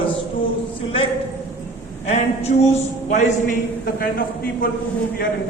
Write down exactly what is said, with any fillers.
to select and choose wisely the kind of people to whom we are